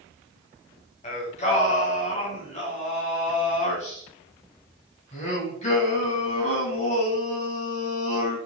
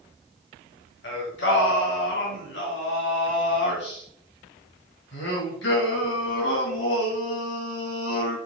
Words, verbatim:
Elke Lars, elke